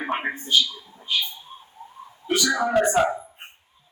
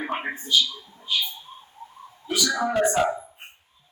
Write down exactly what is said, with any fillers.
भांडण कशी करू. दुसरा भाग असा